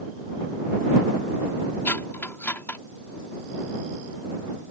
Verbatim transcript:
(no speech)